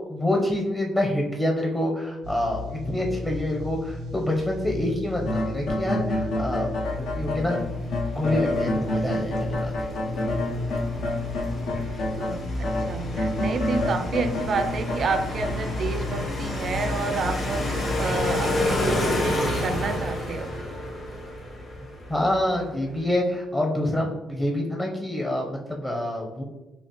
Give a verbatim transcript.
वो चीज़ मुझे इतना हिट किया मेरे को अ, इतनी अच्छी लगी मेरे को, तो बचपन से एक ही मन था मेरा कि यार अ, क्योंकि ना घूमने लग गए तो मज़ा आ जाएगा थोड़ा। अच्छा, नहीं तो काफ़ी अच्छी बात है कि आपके अंदर देशभक्ति है और आप अ, अपने देश के लिए कुछ करना चाहते हो। हाँ, ये भी है और दूसरा ये भी था ना कि अ, मतलब अ, वो